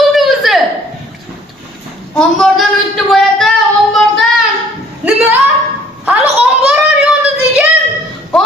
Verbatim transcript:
oldu bizi? Ombordan o'tdi boyata, ombordan. Nima? Hali ombor